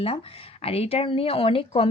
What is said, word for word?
আর এইটা নিয়ে অনেক কম